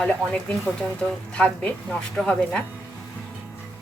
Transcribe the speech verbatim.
তাহলে অনেক দিন পর্যন্ত থাকবে, নষ্ট হবে না।